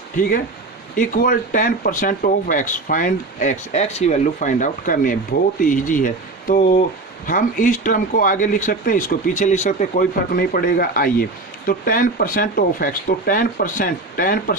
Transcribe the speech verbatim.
ठीक है, equal tan percent of x, find x, x की वैल्यू फाइंड आउट करनी है, बहुत ईजी है। तो हम इस टर्म को आगे लिख सकते हैं, इसको पीछे लिख सकते हैं, कोई फर्क नहीं पड़ेगा। आइए, तो टेन परसेंट ऑफ एक्स, तो टेन परसेंट टेन परसेंट